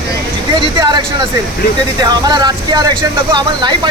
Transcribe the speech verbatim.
जिथे जिथे आरक्षण असेल तिथे तिथे आम्हाला राजकीय आरक्षण नको, आम्हाला नाही